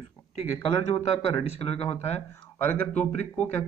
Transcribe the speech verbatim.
ठीक है, कलर जो होता है आपका रेडिश कलर का होता है। और अगर दो ब्रिक को क्या